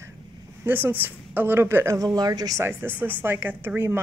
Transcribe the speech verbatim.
This one's a little bit of a larger size. This looks like a three month.